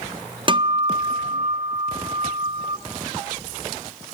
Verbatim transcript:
(no speech)